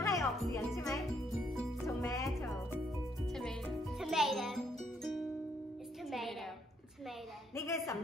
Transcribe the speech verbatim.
ให้ออกเสียงใช่ไหม tomato tomato tomato it's tomato tomato นี่คือสำ